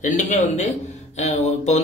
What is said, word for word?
ரெண்டுமே வந்து இப்போ